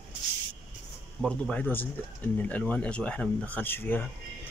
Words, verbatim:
برضو بعيد وازيد ان الالوان اذواق احنا ما بندخلش فيها،